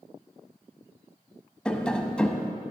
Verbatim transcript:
(no speech)